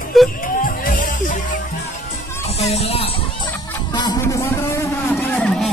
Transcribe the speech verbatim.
Apa yang